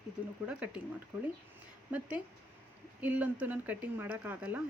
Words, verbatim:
ಇದನ್ನು ಕೂಡ ಕಟ್ಟಿಂಗ್ ಮಾಡ್ಕೊಳ್ಳಿ. ಮತ್ತು ಇಲ್ಲಂತೂ ನಾನು ಕಟ್ಟಿಂಗ್ ಮಾಡೋಕ್ಕಾಗಲ್ಲ,